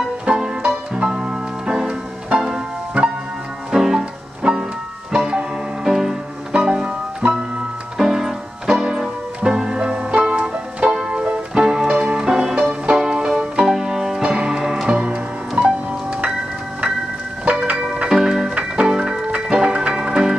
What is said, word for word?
(no speech)